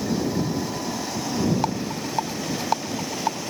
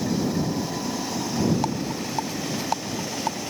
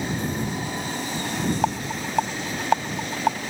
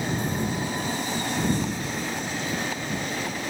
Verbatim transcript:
(no speech)